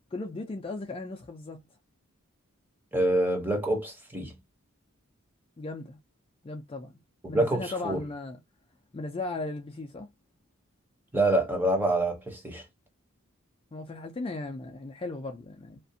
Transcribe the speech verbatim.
كول اوف ديوتي، انت قصدك على النسخه بالظبط؟ آه بلاك اوبس ثري جامده، جامده طبعا. وبلاك منزلها اوبس طبعا، فور. آه، منزلها على البي سي صح؟ لا لا، انا بلعبها على بلاي ستيشن. هو في الحالتين هي يعني حلوه برضه يعني.